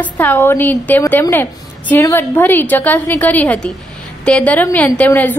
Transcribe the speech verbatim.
વ્યવસ્થાઓની તેમણે ઝીણવટભરી ચકાસણી કરી હતી. તે દરમિયાન તેમણે